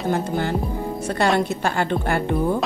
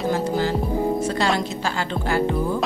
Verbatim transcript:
teman-teman. Sekarang kita aduk-aduk.